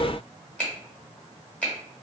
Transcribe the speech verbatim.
(no speech)